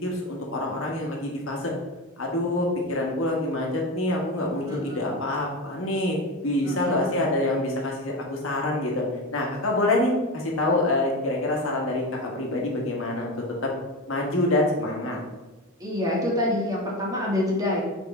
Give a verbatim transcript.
tips untuk orang-orang yang lagi di fase, "Aduh pikiranku lagi macet nih, aku nggak muncul ide Mhm. apa-apa nih, bisa nggak Mhm. sih ada yang bisa kasih aku saran?" Gitu. Nah Kakak boleh nih kasih tahu, eee, kira-kira saran dari Kakak pribadi bagaimana untuk tetap maju dan semangat? Iya, itu tadi, yang pertama ambil jeda